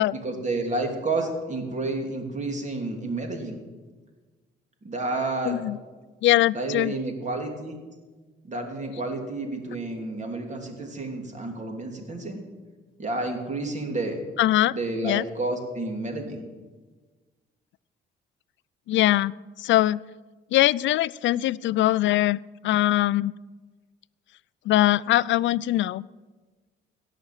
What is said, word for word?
because the life cost increase increasing in Medellin. That Mhm. Yeah, that's that true. inequality, that inequality between American citizens and Colombian citizens, yeah, increasing the Uh-huh. the Yeah. life cost in Medellin. Yeah. So yeah, it's really expensive to go there. Um, but I, I want to know.